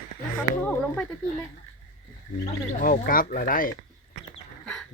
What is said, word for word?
แล้วก็โทรลงไปแต่พี่เลยเอากลับละได้